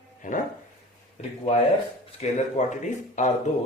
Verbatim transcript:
है ना. Requires scalar quantities are those